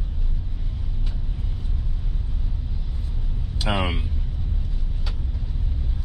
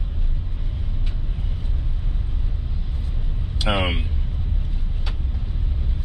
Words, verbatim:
Um,